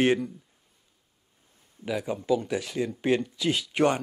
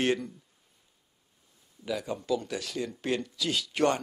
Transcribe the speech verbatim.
Piên Đà Kampong Tè Sliên Piên Chi Chuan